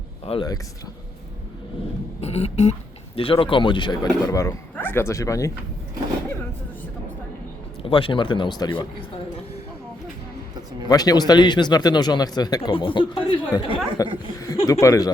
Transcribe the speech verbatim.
Ale ekstra. Jezioro Como dzisiaj, pani Barbaro. Zgadza się pani? Nie wiem, co się tam ustali. Właśnie Martyna ustaliła. Właśnie ustaliliśmy z Martyną, że ona chce Como. Do Paryża.